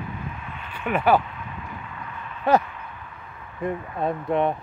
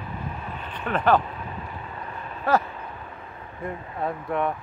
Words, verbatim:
canal. and uh,